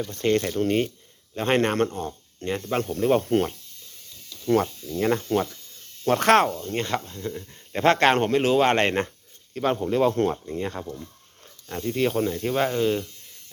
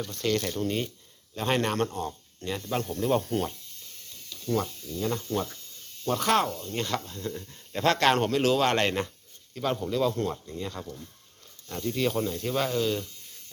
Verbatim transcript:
เทใส่ตรงนี้แล้วให้น้ำมันออกเนี่ยบ้านผมเรียกว่าหวดหวดอย่างเงี้ยนะหวดหวดข้าวอย่างเงี้ยครับแต่ภาคกลางผมไม่รู้ว่าอะไรนะที่บ้านผมเรียกว่าหวดอย่างเงี้ยครับผมพี่ๆคนไหนที่ว่าเออ